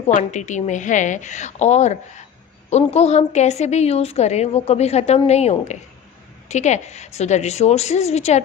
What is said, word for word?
Quantity में हैं और उनको हम कैसे भी यूज़ करें वो कभी ख़त्म नहीं होंगे, ठीक है। So the resources which are